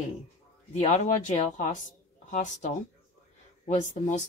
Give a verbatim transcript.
The Ottawa Jail Host Hostel was the most